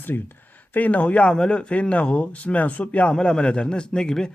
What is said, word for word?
Fe innehu ya'melu fe innehu ismi mensup ya'mel amel eder. Ne, ne gibi?